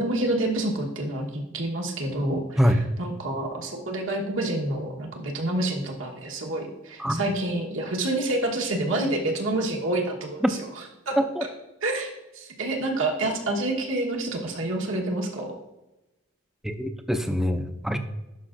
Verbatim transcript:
お昼定食っていうのは聞きますけど、はい。なんかそこで外国人のなんかベトナム人とかね、すごい最近、いや普通に生活しててマジでベトナム人多いなと思うんですよ。え、なんかえアジア系の人とか採用されてますか？えーっとですね、あれ